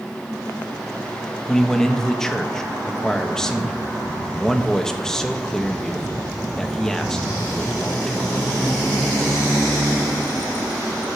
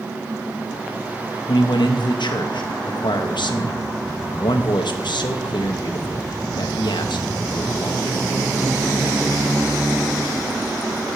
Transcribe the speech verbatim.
When he went into the church, the choir was singing. One voice was so clear and beautiful that he asked,